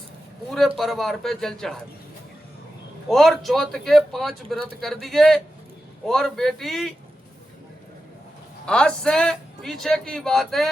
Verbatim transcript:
पूरे परिवार पे जल चढ़ा दिया और चौथ के पांच व्रत कर दिए। और बेटी आज से पीछे की बातें